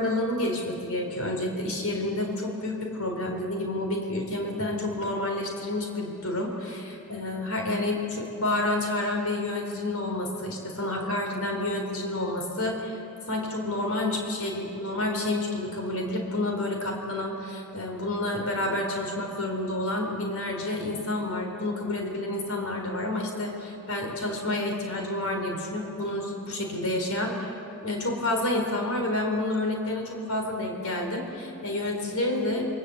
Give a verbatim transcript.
Aramanın gelişmesi gerekiyor öncelikle iş yerinde. Bu çok büyük bir problem. Dediğin gibi mobbing ülkemizde, hani, çok normalleştirilmiş bir durum. Eee, her yani, çü bağıran çağıran bir yöneticinin olması, işte, sana hakaret eden bir yöneticinin olması sanki çok normalmiş bir şey gibi normal bir şeymiş gibi kabul edilip buna böyle katlanan, eee, bununla beraber çalışmak zorunda olan binlerce insan var. Bunu kabul edebilen insanlar da var ama, işte, ben çalışmaya ihtiyacım var diye düşünüp bunu s bu şekilde yaşayan, eee, çok fazla insan var ve ben bunun örneklerine çok fazla denk geldim. Eee, yöneticilerin de